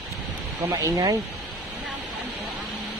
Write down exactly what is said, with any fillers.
Có maingay.